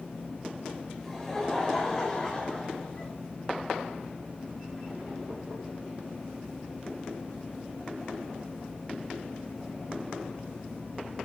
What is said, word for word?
(no speech)